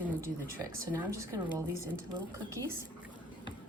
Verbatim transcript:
Gonna do the trick. So now I'm just gonna roll these into little cookies.